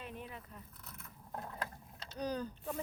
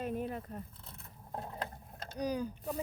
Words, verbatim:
นี้แหละค่ะอืมก็ไม่